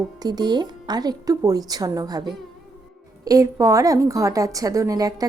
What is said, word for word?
ভক্তি দিয়ে আর একটু পরিচ্ছন্নভাবে। এরপর আমি ঘট আচ্ছাদনের একটা